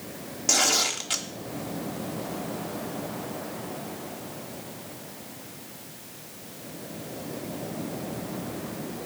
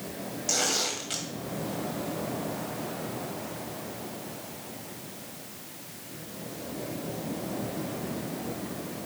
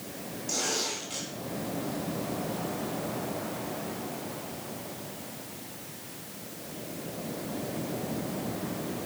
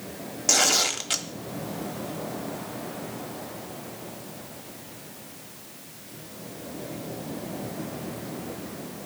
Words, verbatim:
(no speech)